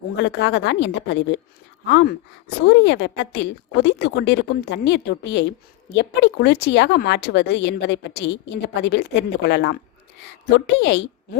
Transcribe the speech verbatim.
உங்களுக்காக தான் இந்த பதிவு. ஆம், சூரிய வெப்பத்தில் கொதித்து கொண்டிருக்கும் தண்ணீர் தொட்டியை எப்படி குளிர்ச்சியாக மாற்றுவது என்பதை பற்றி இந்த பதிவில் தெரிந்து கொள்ளலாம். தொட்டியை